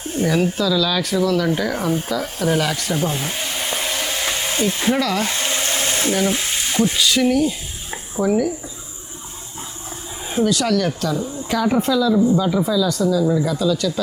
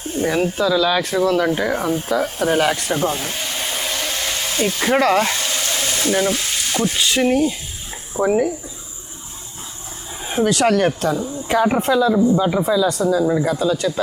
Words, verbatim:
ఎంత రిలాక్స్డ్గా ఉందంటే అంత రిలాక్స్డ్గా ఉంది. ఇక్కడ నేను కూర్చుని కొన్ని విషయాలు చెప్తాను. క్యాటర్పిల్లర్ బటర్ఫ్లై లెసన్ నేను గతంలో చెప్పాను.